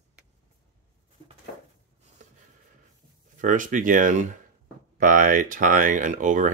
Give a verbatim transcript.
First begin by tying an overhand